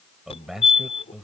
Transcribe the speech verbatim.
A basket of